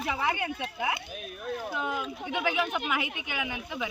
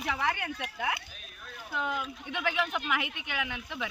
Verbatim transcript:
ಜವಾರಿ ಅನ್ಸತ್ತ. ಸೊ ಇದ್ರ ಬಗ್ಗೆ ಒಂದ್ ಸ್ವಲ್ಪ ಮಾಹಿತಿ ಕೇಳೋಣ ಅಂತ ಬರ್ರಿ.